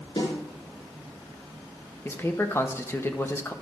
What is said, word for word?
This paper constituted what is called